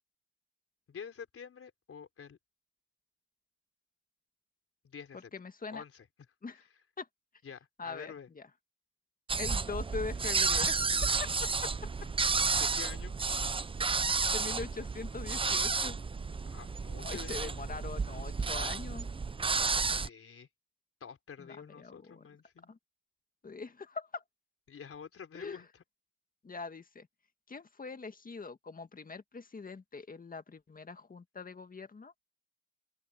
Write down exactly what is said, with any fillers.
¿diez de septiembre o el diez de Porque septiembre? me suena. once. Ya, a, a ver, ver ya. El doce de febrero. ¿De qué año? De mil ochocientos dieciocho. Ah, Ay, se demoraron ocho años. Sí, todos perdidos Dame nosotros, man, sí. Sí. Ya, otra pregunta. Ya dice, ¿quién fue elegido como primer presidente en la primera junta de gobierno?